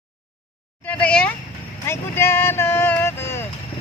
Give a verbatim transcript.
Kuda dek ya, naik kuda loh tuh.